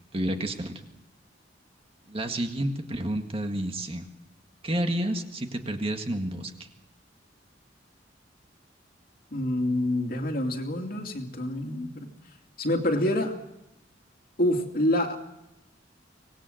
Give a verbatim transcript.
tuviera que serlo. La siguiente pregunta dice, ¿qué harías si te perdieras en un bosque? Mm, déjamelo un segundo. Siento... Si me perdiera, uff, la...